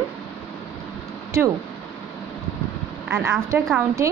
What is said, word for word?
two, and after counting